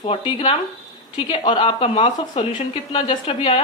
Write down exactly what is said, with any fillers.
चालीस ग्राम, ठीक है। और आपका मास ऑफ सॉल्यूशन कितना जस्ट अभी आया,